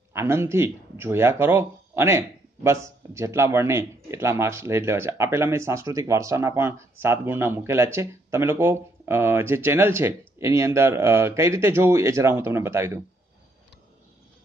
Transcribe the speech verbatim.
આનંદથી જોયા કરો અને બસ જેટલા બને એટલા માર્ક્સ લઈ લેવા છે. આ પહેલાં મેં સાંસ્કૃતિક વારસાના પણ સાત ગુણના મૂકેલા જ છે. તમે લોકો જે ચેનલ છે એની અંદર કઈ રીતે જોવું એ જરા હું તમને બતાવી દઉં.